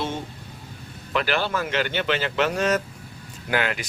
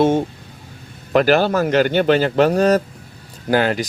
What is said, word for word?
Padahal manggarnya banyak banget. Nah, di